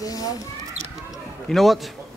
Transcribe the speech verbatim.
You know what?